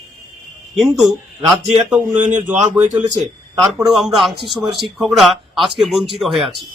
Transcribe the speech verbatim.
কিন্তু রাজ্যে এত উন্নয়নের জোয়ার বয়ে চলেছে, তারপরেও আমরা আংশিক সময়ের শিক্ষকরা আজকে বঞ্চিত হয়ে আছি।